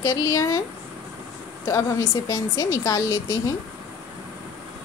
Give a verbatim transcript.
कर लिया है। तो अब हम इसे पैन से निकाल लेते हैं।